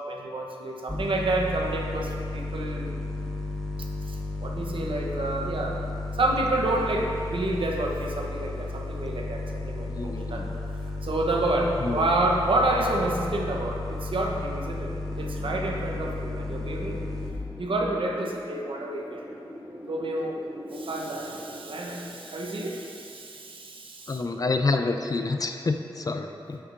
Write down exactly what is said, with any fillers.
when he wants to leave, something like that. Something because people, what do you say, like uh, yeah, some people don't like believe that's what it is, something like that, something like that, something like that. Mm-hmm. So number one, mm-hmm. uh, what are you so hesitant about? It's your dream, isn't it? It's right in front of you, and you're waiting. You got to be reckless if you want to make it. Romeo Okada, and have you seen it? Um, I haven't seen it. Sorry.